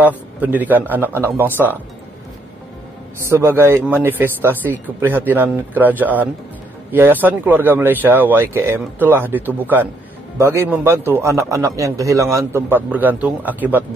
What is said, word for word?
Pendidikan anak-anak bangsa sebagai manifestasi keprihatinan kerajaan, Yayasan Keluarga Malaysia Y K M telah ditubuhkan bagi membantu anak-anak yang kehilangan tempat bergantung akibat